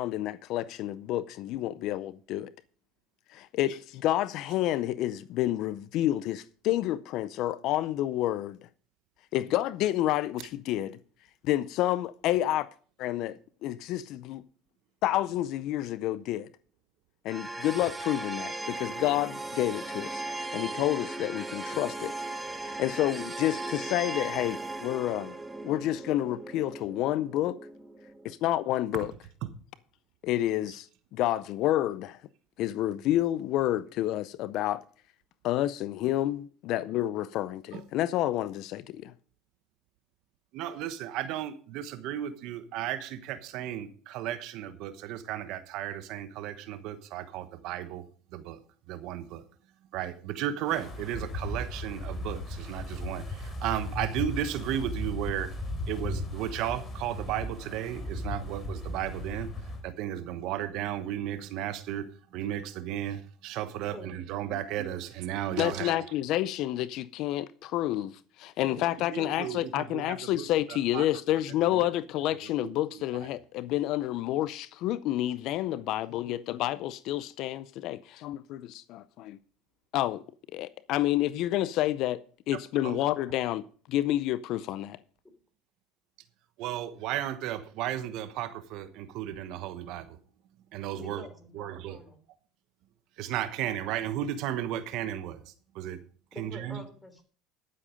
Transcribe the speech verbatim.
in that collection of books, and you won't be able to do it. It's God's hand has been revealed. His fingerprints are on the word. If God didn't write it, which he did, then some A I program that existed thousands of years ago did. And good luck proving that, because God gave it to us, and he told us that we can trust it. And so just to say that, hey, we're uh, we're just going to repeal to one book, it's not one book. It is God's word, his revealed word to us about us and him that we're referring to. And that's all I wanted to say to you. No, listen, I don't disagree with you. I actually kept saying collection of books. I just kind of got tired of saying collection of books, so I call it the Bible, the book, the one book, right? But you're correct. It is a collection of books. It's not just one. Um, I do disagree with you where it was what y'all call the Bible today is not what was the Bible then. That thing has been watered down, remixed, mastered, remixed again, shuffled up, and then thrown back at us. And now that's an accusation that you can't prove. And in fact, I can actually I can actually say to you this: there's no other collection of books that have, have been under more scrutiny than the Bible. Yet the Bible still stands today. Tell them to prove this uh, claim. Oh, I mean, if you're going to say that it's been watered down, give me your proof on that. Well, why aren't the why isn't the Apocrypha included in the Holy Bible and those word word books? It's not canon, right? And who determined what canon was? Was it King James?